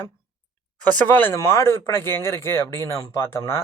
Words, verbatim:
first of all இந்த மாடு விற்பனைக்கு எங்கே இருக்குது அப்படின்னு நம்ம பார்த்தோம்னா